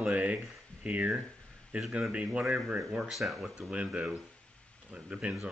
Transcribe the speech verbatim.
leg here is going to be whatever it works out with the window. It depends on